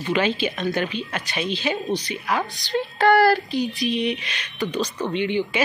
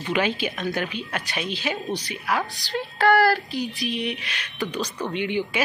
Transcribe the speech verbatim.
बुराई के अंदर भी अच्छाई है, उसे आप स्वीकार कीजिए। तो दोस्तों वीडियो कैसे